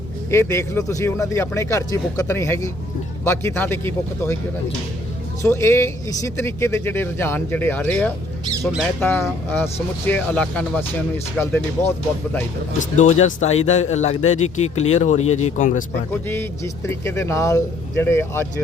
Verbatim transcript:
ਇਹ ਦੇਖ ਲਓ ਤੁਸੀਂ, ਉਹਨਾਂ ਦੀ ਆਪਣੇ ਘਰ 'ਚ ਹੀ ਬੁੱਕਤ ਨਹੀਂ ਹੈਗੀ, ਬਾਕੀ ਥਾਂ ਤੇ ਕੀ ਬੁੱਕਤ ਹੋਏਗੀ ਉਹਨਾਂ ਦੀ। ਸੋ ਇਹ ਇਸੇ ਤਰੀਕੇ ਦੇ ਜਿਹੜੇ ਰੁਝਾਨ ਜਿਹੜੇ ਆ ਰਹੇ ਆ। ਸੋ ਮੈਂ ਤਾਂ ਸਮੁੱਚੇ ਇਲਾਕਾ ਨਿਵਾਸੀਆਂ ਨੂੰ ਇਸ ਗੱਲ ਦੇ ਲਈ ਬਹੁਤ ਬਹੁਤ ਵਧਾਈ ਦਿੰਦਾ। ਦੋ ਹਜ਼ਾਰ ਸਤਾਈ ਦਾ ਲੱਗਦਾ ਜੀ ਕਿ ਕਲੀਅਰ ਹੋ ਰਹੀ ਹੈ ਜੀ ਕਾਂਗਰਸ ਪਾਰਟੀ। ਦੇਖੋ ਜੀ, ਜਿਸ ਤਰੀਕੇ ਦੇ ਨਾਲ ਜਿਹੜੇ ਅੱਜ